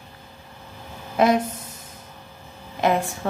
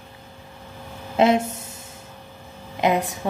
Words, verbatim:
S. S for